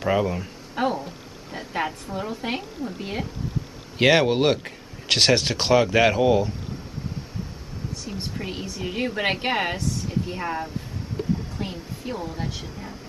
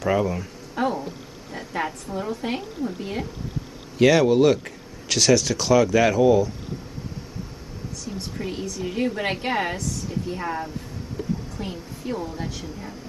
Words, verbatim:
problem. Oh, that that's the little thing would be it? Yeah, well look, it just has to clog that hole. Seems pretty easy to do, but I guess if you have clean fuel, that shouldn't happen.